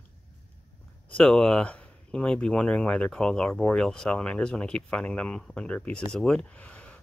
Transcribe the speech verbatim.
So, uh, you might be wondering why they're called arboreal salamanders when I keep finding them under pieces of wood.